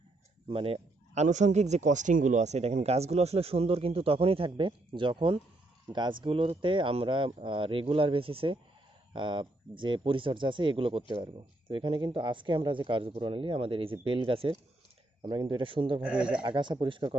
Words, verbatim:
মানে আনুষঙ্গিক যে কস্টিংগুলো আছে, দেখেন গাছগুলো আসলে সুন্দর কিন্তু তখনই থাকবে যখন গাছগুলোতে আমরা রেগুলার বেসিসে যে পরিচর্যা আছে এগুলো করতে পারবো। তো এখানে কিন্তু আজকে আমরা যে কার্যপ্রণালী আমাদের এই যে বেল গাছের, আমরা কিন্তু এটা সুন্দরভাবে এই যে আগাছা পরিষ্কার